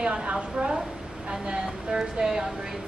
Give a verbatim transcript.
on algebra, and then Thursday on grade